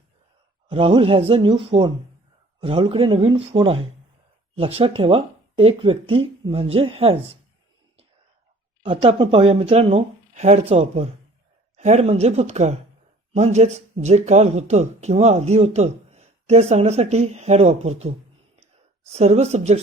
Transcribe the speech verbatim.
Rahul has a new phone. राहुलकडे नवीन phone आहे. लक्षात ठेवा, एक व्यक्ती म्हणजे हॅज. आता आपण पाहूया मित्रांनो हॅडचा वापर. हॅड म्हणजे भूतकाळ, म्हणजेच जे काल होतं किंवा आधी होतं ते सांगण्यासाठी हॅड वापरतो. सर्व सब्जेक्ट